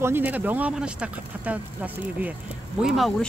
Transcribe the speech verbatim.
언니 내가 명함 하나씩 다 갖다 놨어. 여기 모임하고